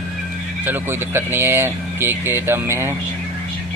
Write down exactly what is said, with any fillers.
चलो कोई दिक्कत नहीं है, केक के टर्म में है।